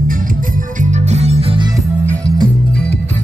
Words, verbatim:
(no speech)